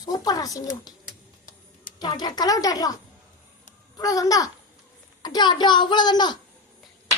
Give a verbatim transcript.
சூப்பர்ரா சிங்கக்குட்டி. டாடா கலவட்டாடுறா. அவ்வளோதான்டா. அட்ரா அட்ரா அவ்வளோதான்டா.